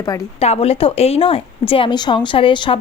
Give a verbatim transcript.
পারি। তা বলে তো এই নয় যে আমি সংসারের সব